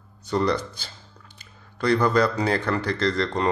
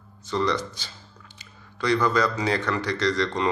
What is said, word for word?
চলে আসছে। তো এইভাবে আপনি এখান থেকে যে কোনো